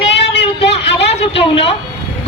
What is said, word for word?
त्याविरुद्ध आवाज उठवणं